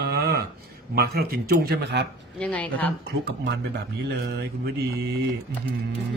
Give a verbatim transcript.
อ่ามาที่เรากินจุ้งใช่ไหมครับยังไงครับคลุกกับมันเป็นแบบนี้เลยคุณวดี